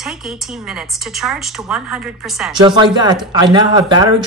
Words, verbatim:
Take eighteen minutes to charge to one hundred percent. Just like that, I now have battery